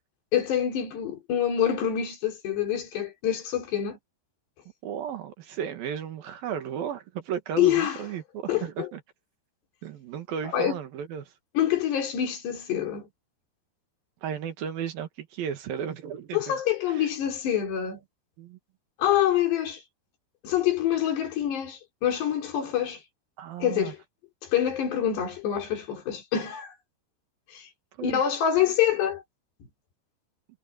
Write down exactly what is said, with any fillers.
Eu tenho, tipo, um amor por bichos da seda desde que é desde que sou pequena. Uau, isso é mesmo raro. Uau, por acaso Yeah. nunca ouvi falar. Nunca ouvi Pá, eu falar, por acaso. nunca tiveste bicho da seda? Pá, eu nem estou a imaginar o que é que é, sinceramente. Não sabes o que é que é um bicho da seda? Oh, meu Deus! São tipo umas lagartinhas, mas são muito fofas. Quer Ah, dizer, depende a quem perguntares, eu acho-as fofas. E pois. elas fazem seda.